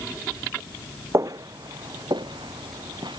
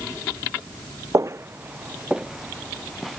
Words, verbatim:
(no speech)